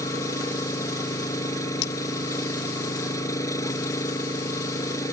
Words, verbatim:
(no speech)